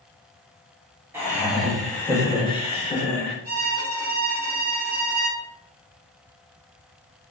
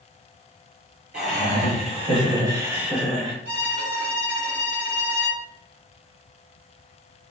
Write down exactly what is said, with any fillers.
(no speech)